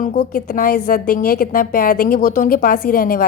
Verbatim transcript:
उनको कितना इज्जत देंगे, कितना प्यार देंगे, वो तो उनके पास ही रहने वाले।